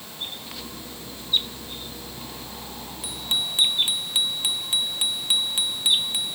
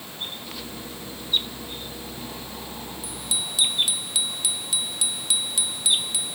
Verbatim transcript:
(no speech)